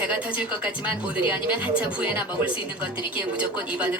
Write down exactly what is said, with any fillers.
배가 터질 것 같지만 오늘이 아니면 한참 후에나 먹을 수 있는 것들이기에 무조건 입안으로